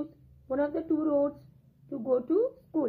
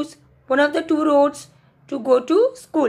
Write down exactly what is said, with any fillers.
one of the two roads to go to school.